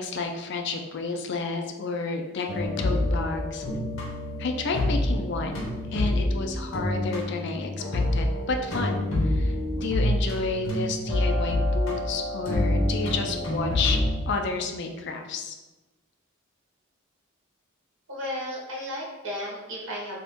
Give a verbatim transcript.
like friendship bracelets or decorate tote bags. I tried making one, and it was harder than I expected, but fun. Do you enjoy these D I Y booths or do you just watch others make crafts? Well, I like them if I have